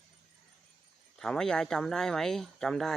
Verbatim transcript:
ถามว่ายายจำได้ไหมจำได้